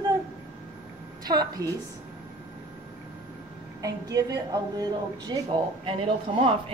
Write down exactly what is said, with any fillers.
the top piece and give it a little jiggle and it'll come off.